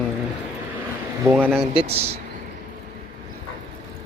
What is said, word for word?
bunga ng dates.